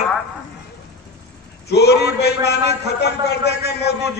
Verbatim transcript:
चोरी बेईमानी खत्म कर देंगे मोदी जी।